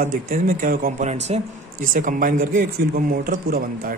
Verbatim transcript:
देखते हैं इसमें क्या कंपोनेंट्स है जिससे कंबाइन करके एक फ्यूल पंप मोटर पूरा बनता है।